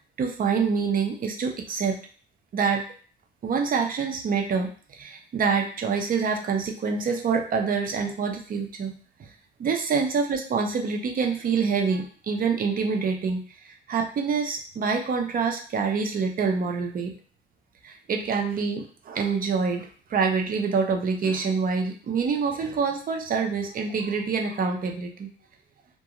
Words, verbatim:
To find meaning is to accept that one's actions matter, that choices have consequences for others and for the future. This sense of responsibility can feel heavy, even intimidating. Happiness, by contrast, carries little moral weight. It can be enjoyed privately without obligation, while meaning often calls for service, integrity, and accountability.